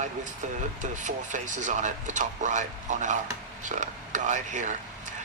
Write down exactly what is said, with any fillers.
With the, the four faces on it, the top right on our uh, guide here.